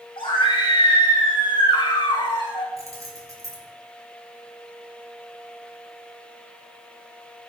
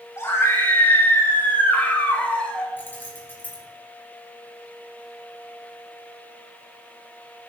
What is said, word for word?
(no speech)